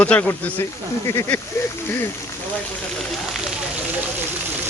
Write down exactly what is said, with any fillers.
প্রচার করতেছি।